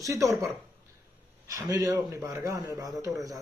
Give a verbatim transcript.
उसी तौर पर हमें जो है अपनी बारगाह में इबादत और